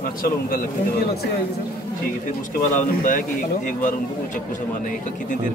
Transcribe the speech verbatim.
अच्छा उनका लगता है ठीक है। फिर उसके बाद आपने बताया कि एक बार उनको चक्कू से मारने का कितनी देर